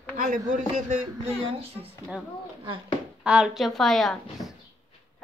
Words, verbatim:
Ale Boris, le, le Ionis? Da. Ah. Altceva Ionis.